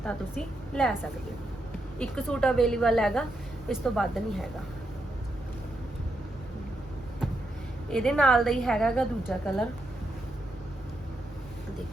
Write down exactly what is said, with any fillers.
ਤਾਂ ਤੁਸੀਂ ਲੈ ਸਕਦੇ ਹੋ। ਇੱਕ ਸੂਟ ਅਵੇਲੇਬਲ ਹੈਗਾ, ਇਸ ਤੋਂ ਵੱਧ ਨਹੀਂ ਹੈਗਾ। ਇਹਦੇ ਨਾਲ ਦਾ ਹੀ ਹੈਗਾ ਗਾ ਦੂਜਾ ਕਲਰ,